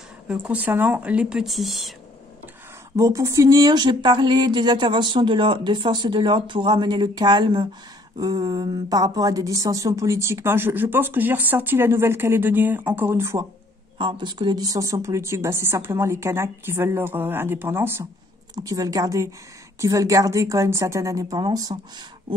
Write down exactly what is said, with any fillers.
euh, concernant les petits. Bon, pour finir, j'ai parlé des interventions de des forces de l'ordre pour ramener le calme euh, par rapport à des dissensions politiques. Ben, je, je pense que j'ai ressorti la Nouvelle-Calédonie encore une fois. Hein, parce que les dissensions politiques, ben, c'est simplement les Kanaks qui veulent leur euh, indépendance, ou qui veulent garder, qui veulent garder quand même une certaine indépendance.